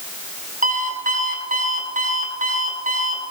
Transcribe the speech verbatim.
(no speech)